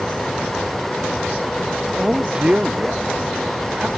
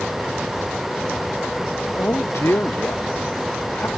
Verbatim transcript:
Oh dear, yes.